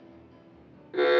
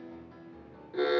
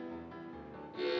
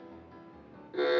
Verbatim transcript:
(no speech)